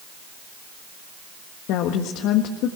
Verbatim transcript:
Now it is time to put